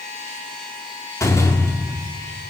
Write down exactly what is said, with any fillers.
(no speech)